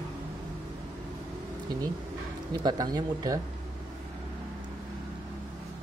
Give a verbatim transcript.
Ini, ini batangnya muda.